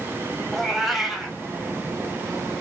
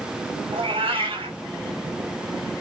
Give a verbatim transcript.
(no speech)